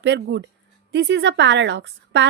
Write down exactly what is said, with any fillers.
were good. This is a paradox. Par-